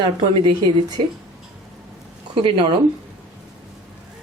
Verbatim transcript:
তারপর আমি দেখিয়ে দিচ্ছি, খুবই নরম।